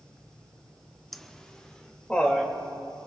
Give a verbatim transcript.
Bye.